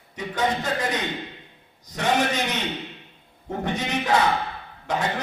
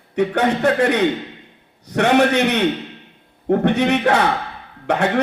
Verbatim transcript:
ती कष्टकरी श्रमजीवी उपजीविका भागवी